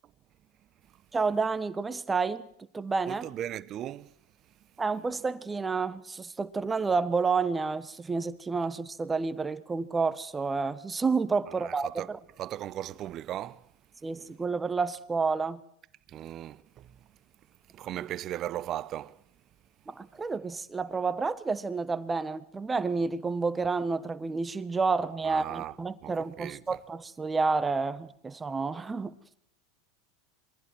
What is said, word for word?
Ciao Dani, come stai? Tutto Tutto bene? bene tu? Eh, un po' stanchina, so- sto tornando da Bologna, questo fine settimana sono stata lì per il concorso, e sono un po' Ah, hai portata, fatto, però hai fatto concorso pubblico? sì, sì, quello per la scuola. Mm, come pensi di averlo fatto? Ma credo che s- la prova pratica sia andata bene, il problema è che mi riconvocheranno tra quindici giorni e mi devo Ah, ho mettere un po' capito. sotto a studiare, perché sono